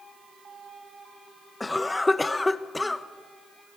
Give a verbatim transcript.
(no speech)